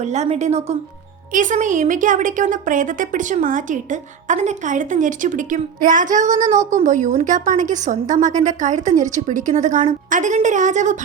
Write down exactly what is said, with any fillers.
കൊല്ലാൻ വേണ്ടി നോക്കും. ഈ സമയം യുമിക അവിടേക്ക് വന്ന് പ്രേതത്തെ പിടിച്ച് മാറ്റിയിട്ട് അതിന്റെ കഴുത്ത് ഞെരിച്ചു പിടിക്കും. രാജാവ് വന്ന് നോക്കുമ്പോൾ യൂൻഗ്യാപ്പ് ആണെങ്കിൽ സ്വന്തം മകന്റെ കഴുത്ത് ഞെരിച്ചു പിടിക്കുന്നത് കാണും. അത് കണ്ട് രാജാവ്